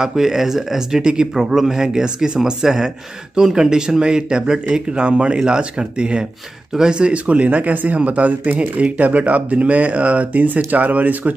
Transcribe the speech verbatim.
आपको एसिडिटी की प्रॉब्लम है, गैस की समस्या है, तो उन कंडीशन में ये टैबलेट एक रामबाण इलाज करती है। तो गाइस इसको लेना कैसे हम बता देते हैं। एक टैबलेट आप दिन में तीन से चार बार इसको